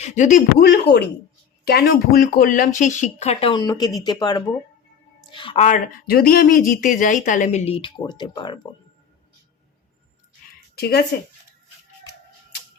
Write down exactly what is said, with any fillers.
যদি ভুল করি, কেন ভুল করলাম সেই শিক্ষাটা অন্যকে দিতে পারবো। আর যদি আমি জিতে যাই তাহলে আমি লিড করতে পারবো। ঠিক আছে?